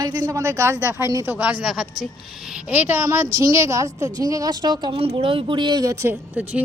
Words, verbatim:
একদিন তোমাদের গাছ দেখায়নি, তো গাছ দেখাচ্ছি। এইটা আমার ঝিঙে গাছ, তো ঝিঙে গাছটাও কেমন বুড়োই বুড়িয়ে গেছে। তো